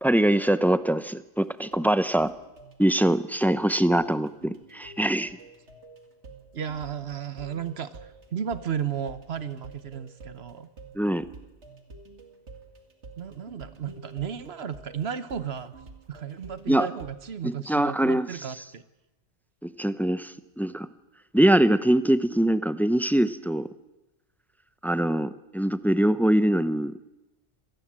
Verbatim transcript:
パリが優勝だと思ってます。僕結構バルサ優勝したい、欲しいなと思って。いやー、なんかリバプールもパリに負けてるんですけど、うん、な, なんだろう、なんかネイマールとかいない方が、エムバペいない方がチームとしてやってるかなって。めっちゃわかります。なんかレアルが典型的になんかベニシウスとあのエムバペ両方いるのに、